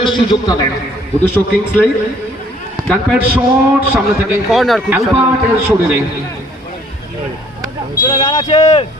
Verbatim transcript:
সুযোগটা দেন উদ্দেশ্য কিংসলে ডান পায়ের শট সামনে থেকে কর্নার খুব অ্যালবার্টের শরীরে